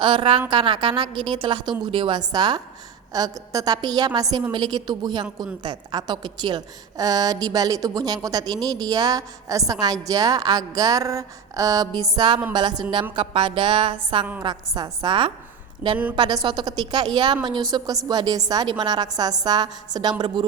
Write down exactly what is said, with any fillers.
Erang kanak-kanak kini telah tumbuh dewasa, uh, tetapi ia masih memiliki tubuh yang kuntet atau kecil. Uh, di balik tubuhnya yang kuntet ini dia uh, sengaja agar uh, bisa membalas dendam kepada sang raksasa. Dan pada suatu ketika ia menyusup ke sebuah desa di mana raksasa sedang berburu